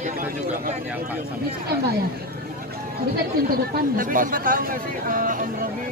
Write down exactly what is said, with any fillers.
Kita juga nggak nyangka sama sekali. Tapi tadi pintu depan. Tapi Bapak tahu nggak sih uh, Om Robi